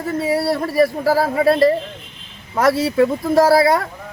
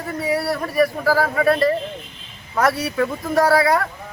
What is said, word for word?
చేసుకుంటారా అంటున్నాడండి. మాకు ఈ ప్రభుత్వం ద్వారాగా